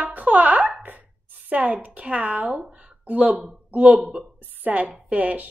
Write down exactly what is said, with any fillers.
Cluck, said Cow. Glub, glub, said Fish.